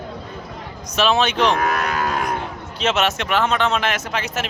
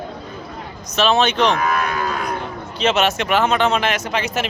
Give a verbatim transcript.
আসসালামু আলাইকুম। কি ব্যাপার আজকে ব্রাহ্মা টামা নাই, আজকে পাকিস্তানি